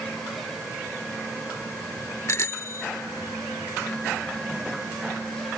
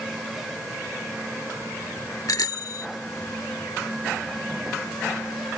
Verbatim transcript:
(no speech)